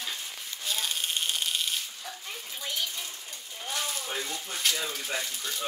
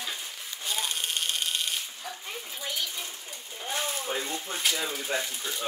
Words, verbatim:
Yeah. Wait, we'll put Kevin back in.